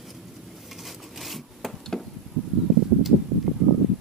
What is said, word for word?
(no speech)